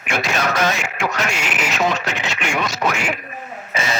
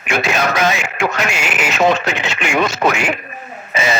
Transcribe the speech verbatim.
যদি আমরা একটুখানি এই সমস্ত জিনিসগুলো ইউজ করি